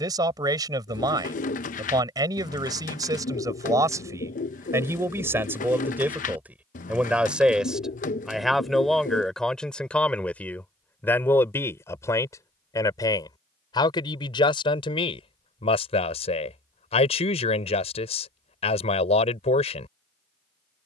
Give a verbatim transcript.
this operation of the mind upon any of the received systems of philosophy, and he will be sensible of the difficulty. And when thou sayest, I have no longer a conscience in common with you, then will it be a plaint and a pain. How could ye be just unto me, must thou say? I choose your injustice as my allotted portion.